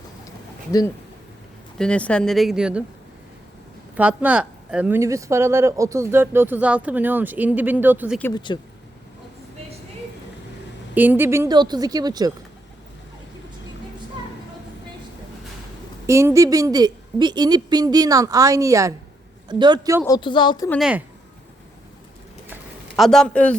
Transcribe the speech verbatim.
Dün dün sen nereye gidiyordun? Fatma, minibüs paraları otuz dört ile otuz altı mı ne olmuş? İndi bindi otuz iki buçuk. otuz beş değil. İndi bindi otuz iki buçuk. İndi bindi. Bir inip bindiğin an aynı yer. Dört yol otuz altı mı ne? Adam öz